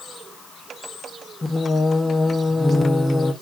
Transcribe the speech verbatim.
Uh...